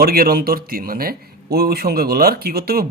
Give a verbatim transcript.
বর্গের অন্তর তিন, মানে ওই সংখ্যাগুলো আর কি করতে হবে